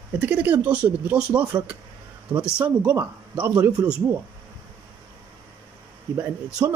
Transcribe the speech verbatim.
انت كده كده بتقص بتقص ضفرك. طب هتقسمها من الجمعه، ده افضل يوم في الاسبوع، يبقى سنه